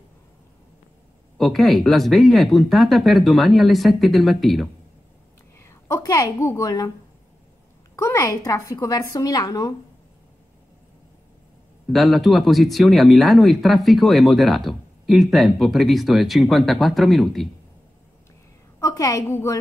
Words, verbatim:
Ok, la sveglia è puntata per domani alle sette del mattino. Ok, Google. Com'è il traffico verso Milano? Dalla tua posizione a Milano il traffico è moderato. Il tempo previsto è cinquantaquattro minuti. Ok, Google.